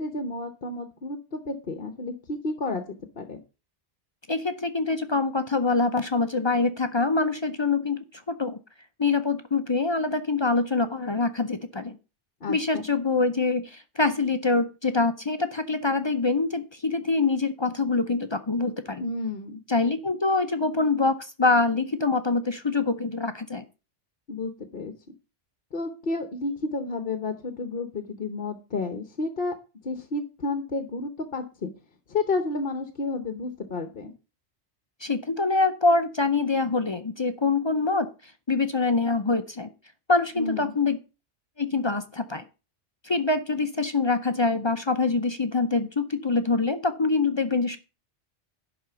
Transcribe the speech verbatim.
এই যে মতামত গুরুত্ব পেতে আসলে কি, কি করা যেতে পারে? এক্ষেত্রে কিন্তু এই যে কম কথা বলা বা সমাজের বাইরে থাকা মানুষের জন্য কিন্তু ছোট নিরাপদ গ্রুপে আলাদা কিন্তু আলোচনা করা রাখা যেতে পারে। আচ্ছা। বিশ্বাসযোগ্য ওই যে ফ্যাসিলিটেটর যেটা আছে এটা থাকলে তারা দেখবেন যে ধীরে ধীরে নিজের কথাগুলো কিন্তু তখন বলতে পারে। হুম, চাইলে কিন্তু ওই যে গোপন বক্স বা লিখিত মতামতের সুযোগও কিন্তু রাখা যায়। বুঝতে পেরেছি। তো কেউ লিখিতভাবে বা ছোট গ্রুপে যদি মত দেয়, সেটা যে সিদ্ধান্তে গুরুত্ব পাচ্ছে, সেটা আসলে মানুষ কিভাবে বুঝতে পারবে? সিদ্ধান্ত নেওয়ার পর জানিয়ে দেয়া হলে যে কোন কোন মত বিবেচনায় নেওয়া হয়েছে, মানুষ কিন্তু হুম, তখন দেখবেই কিন্তু আস্থা পায়। ফিডব্যাক যদি সেশন রাখা যায় বা সভায় যদি সিদ্ধান্তের যুক্তি তুলে ধরলে তখন কিন্তু দেখবেন যে